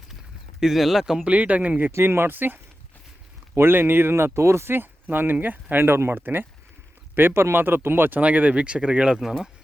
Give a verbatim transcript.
ಇದನ್ನೆಲ್ಲ ಕಂಪ್ಲೀಟಾಗಿ ನಿಮಗೆ ಕ್ಲೀನ್ ಮಾಡಿಸಿ ಒಳ್ಳೆ ನೀರನ್ನು ತೋರಿಸಿ ನಾನು ನಿಮಗೆ ಹ್ಯಾಂಡ್ ಓವರ್ ಮಾಡ್ತೀನಿ. ಪೇಪರ್ ಮಾತ್ರ ತುಂಬ ಚೆನ್ನಾಗಿದೆ ವೀಕ್ಷಕರಿಗೆ ಹೇಳೋದು ನಾನು.